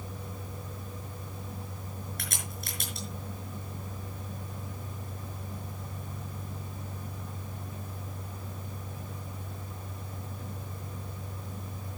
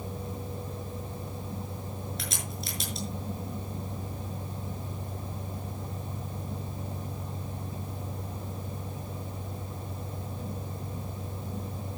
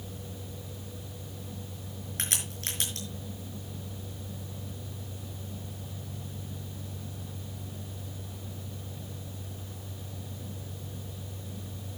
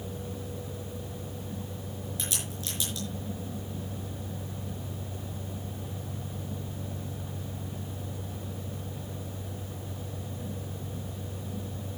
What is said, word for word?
(no speech)